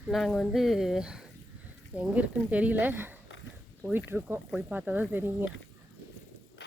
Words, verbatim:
நாங்கள் வந்து எங்கே இருக்குன்னு தெரியல, போயிட்டுருக்கோம். போய் பார்த்தா தான் தெரியுங்க.